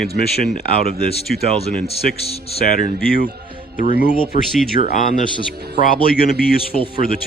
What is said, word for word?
Transmission out of this two thousand six Saturn Vue. The removal procedure on this is probably going to be useful for the